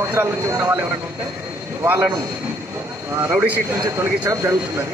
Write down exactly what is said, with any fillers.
సంవత్సరాల నుంచి ఉన్న వాళ్ళు ఎవరైనా ఉంటే వాళ్ళను రౌడీ షీట్ నుంచి తొలగించడం జరుగుతున్నది.